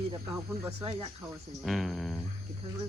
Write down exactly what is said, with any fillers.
แต่เก่าคนบ่ซอยยักเขาสิอืม